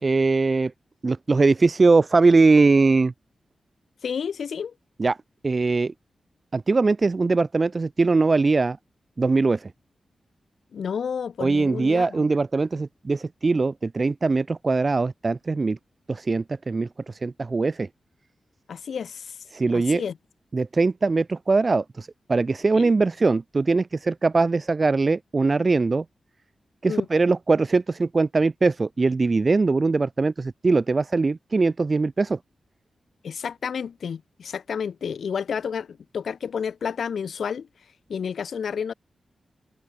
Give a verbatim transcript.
Eh, los, los edificios Family, Sí, sí, sí. ya. eh, antiguamente un departamento de ese estilo no valía dos mil U F. No, por Hoy en ningún día un lado. departamento de ese de ese estilo de treinta metros cuadrados está en tres mil doscientas, tres mil cuatrocientas U F. Así es, Si lo así lle- es. de treinta metros cuadrados. Entonces, para que sea una Sí. inversión, tú tienes que ser capaz de sacarle un arriendo que Mm. supere los cuatrocientos cincuenta mil pesos y el dividendo por un departamento de ese estilo te va a salir quinientos diez mil pesos. Exactamente, exactamente. Igual te va a tocar, tocar que poner plata mensual y en el caso de un arriendo